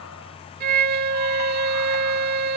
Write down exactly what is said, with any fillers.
(no speech)